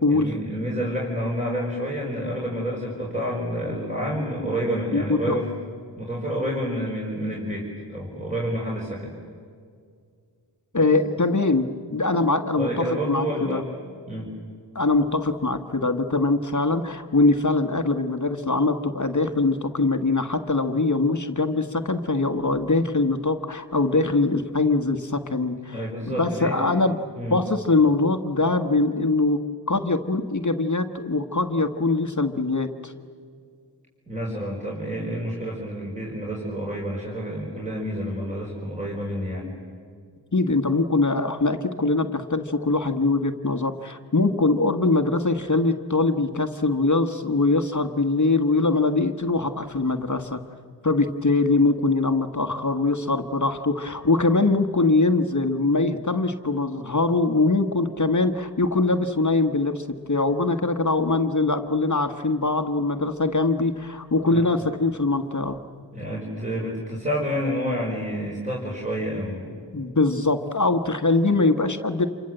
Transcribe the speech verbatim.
قول. الميزة اللي احنا قلنا عليها من شوية إن أغلب مدارس القطاع العام قريبة من يعني قريبة في- متوفرة قريبة من من من البيت أو قريبة من محل السكن. آه، تمام، ده انا معاك، انا بعد كده متفق معاك برضو في ده. ال... مم. انا متفق معاك في ده، ده تمام فعلا. وان فعلا اغلب المدارس العامه بتبقى داخل نطاق المدينه، حتى لو هي مش جنب السكن فهي قرا- داخل نطاق او داخل الحيز السكني. أي بالظبط بس هي. انا مم. باصص للموضوع ده بين انه قد يكون ايجابيات وقد يكون ليه سلبيات. مثلا طب إيه إيه المشكلة في إن البيت المدرسة تبقى قريبة؟ أنا شايفها كلها ميزة لما المدرسة تكون قريبة مني يعني. اكيد انت ممكن، احنا اكيد كلنا بنختلف وكل واحد ليه وجهة نظر. ممكن قرب المدرسه يخلي الطالب يكسل ويص... ويسهر بالليل ويقول لما انا دقيقتين وهبقى في المدرسه، فبالتالي ممكن ينام متاخر ويسهر براحته. وكمان ممكن ينزل ما يهتمش بمظهره، وممكن كمان يكون لابس ونايم باللبس بتاعه، وانا كده كده اقوم انزل، لا كلنا عارفين بعض والمدرسه جنبي وكلنا يعني ساكنين في المنطقه. يعني بت- بتساعده يعني إن هو يعني يستهتر شوية أو بالظبط، او تخليه ما يبقاش قد